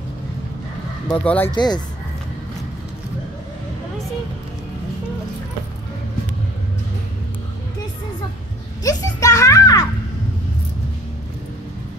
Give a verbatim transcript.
But go like this. Let me see. This is a. This is the hat.